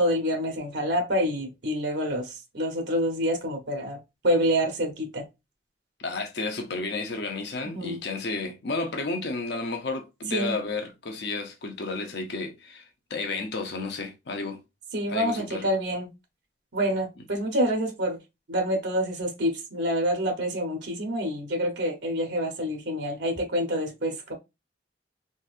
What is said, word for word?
del viernes en Jalapa y, y luego los, los otros dos días como para pueblear cerquita. Ah, estaría súper bien, ahí se organizan y Ujú. chance, bueno, pregunten, a lo mejor debe Sí, haber cosillas culturales ahí que, eventos o no sé, algo, sí, algo vamos a súper. checar bien. Bueno, pues muchas gracias por darme todos esos tips. La verdad lo aprecio muchísimo y yo creo que el viaje va a salir genial. Ahí te cuento después.